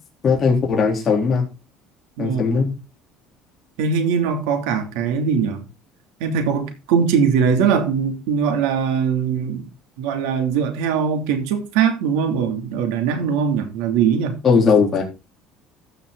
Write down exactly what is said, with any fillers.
nó thành phố đáng sống mà, đáng sống nhất. Thế hình như nó có cả cái gì nhở? Em thấy có cái công trình gì đấy rất là gọi là gọi là dựa theo kiến trúc Pháp đúng không? Ở ở Đà Nẵng đúng không nhỉ? Là gì nhỉ? Cầu Dầu phải.